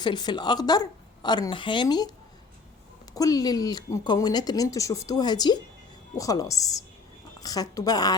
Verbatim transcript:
فلفل اخضر، قرن حامي، كل المكونات اللي انتوا شفتوها دي. وخلاص خدتوا بقى